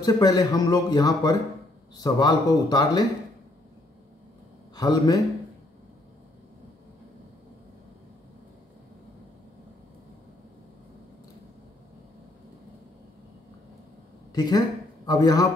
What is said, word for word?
सबसे पहले हम लोग यहाँ पर सवाल को उतार लें हल में। ठीक है, अब यहाँ